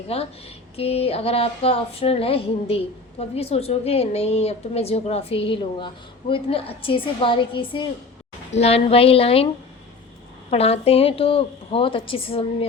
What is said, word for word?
कि अगर आपका ऑप्शनल है हिंदी तो आप ये सोचोगे नहीं अब तो मैं ज्योग्राफी ही लूँगा। वो इतने अच्छे से बारीकी से लाइन बाई लाइन पढ़ाते हैं तो बहुत अच्छे से समझ में